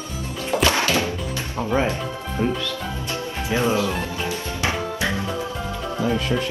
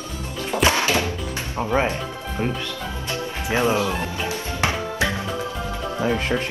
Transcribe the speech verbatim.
All right. Oops. Yellow. Now your shirt.